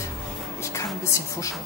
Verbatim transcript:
Ich kann ein bisschen fuschen.